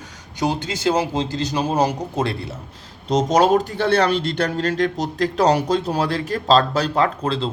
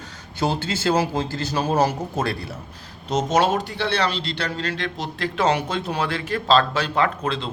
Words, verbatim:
চৌত্রিশ এবং পঁয়ত্রিশ নম্বর অঙ্ক করে দিলাম। তো পরবর্তীকালে আমি ডিটারমিনেন্টের প্রত্যেকটা অঙ্কই তোমাদেরকে পার্ট বাই পার্ট করে দেবো।